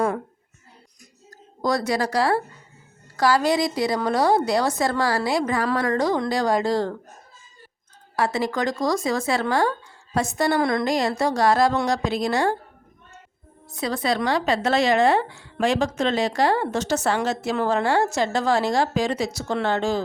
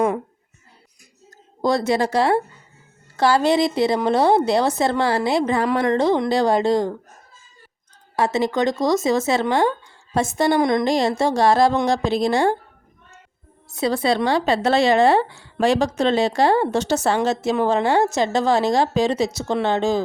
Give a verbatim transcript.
ఓ జనక, కావేరీ తీరములో దేవశర్మ అనే బ్రాహ్మణుడు ఉండేవాడు. అతని కొడుకు శివశర్మ పసితనము నుండి ఎంతో గారాభంగా పెరిగిన శివశర్మ పెద్దల ఎడ భయభక్తులు లేక దుష్ట సాంగత్యము వలన చెడ్డవానిగా పేరు తెచ్చుకున్నాడు.